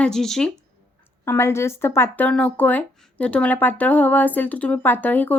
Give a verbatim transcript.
भाजीची. आम्हाला जास्त पातळ नको आहे. जर तुम्हाला पातळ हवं असेल तर तुम्ही पातळही करू